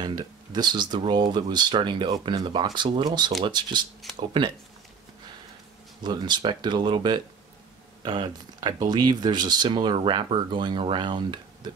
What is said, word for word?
And this is the roll that was starting to open in the box a little, so let's just open it. We'll inspect it a little bit. Uh, I believe there's a similar wrapper going around that